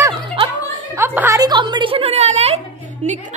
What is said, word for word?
अब अब भारी कंपटीशन होने वाला है।